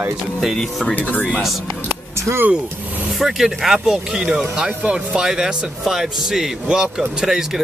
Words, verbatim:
eighty-three degrees. Two freaking Apple keynote, iPhone five S and five C. Welcome. Today's gonna